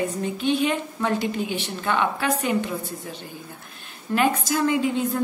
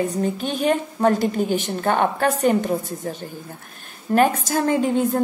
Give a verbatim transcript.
में की है, मल्टीप्लीकेशन का आपका सेम प्रोसीजर रहेगा। नेक्स्ट हमें डिवीजन